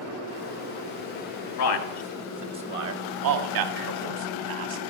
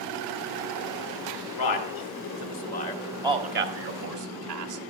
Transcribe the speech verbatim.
Prime. Oh, yeah, of course, fast.